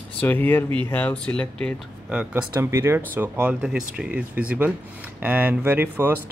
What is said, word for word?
So here we have selected a custom period, so all the history is visible. And very first